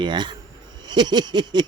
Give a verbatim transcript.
Yan.